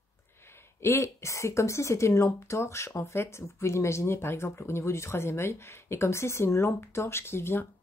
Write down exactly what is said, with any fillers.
Et c'est comme si c'était une lampe torche, en fait, vous pouvez l'imaginer par exemple au niveau du troisième œil, et comme si c'est une lampe torche qui vient